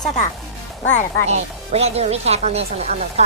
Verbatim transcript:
Shut up. What the fuck? Hey, we're gonna do a recap on this on, on those cards.